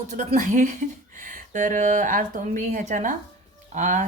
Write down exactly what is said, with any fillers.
उचलत नाही. तर आज तो मी ह्याच्या ना